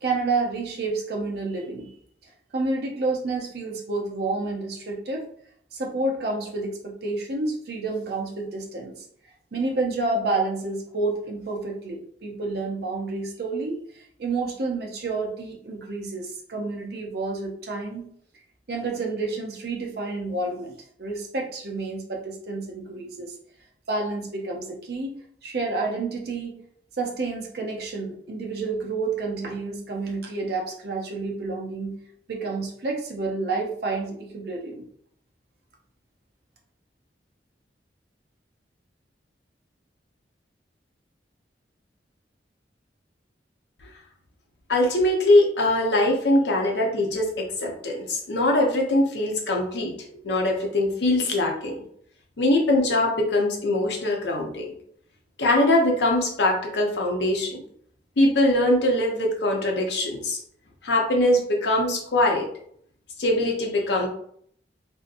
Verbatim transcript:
Canada reshapes communal living. Community closeness feels both warm and restrictive. Support comes with expectations, freedom comes with distance. Mini Punjab balances both imperfectly. People learn boundaries slowly. Emotional maturity increases. Community evolves with time. Younger generations redefine involvement. Respect remains, but distance increases. Balance becomes a key. Shared identity sustains connection. Individual growth continues. Community adapts gradually. Belonging becomes flexible. Life finds equilibrium. Ultimately, uh, life in Canada teaches acceptance. Not everything feels complete, not everything feels lacking. Mini Punjab becomes emotional grounding. Canada becomes practical foundation. People learn to live with contradictions. Happiness becomes quiet. Stability becomes